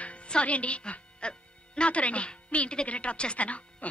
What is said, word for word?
Sorry అండి, నాతో రండి, మీ ఇంటి దగ్గర డ్రాప్ చేస్తాను.